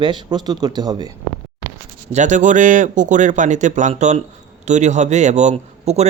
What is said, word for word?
পরিবেশ প্রস্তুত করতে হবে, যাতে করে পুকুরের পানিতে প্লাঙ্কটন তৈরি হবে এবং পুকুরের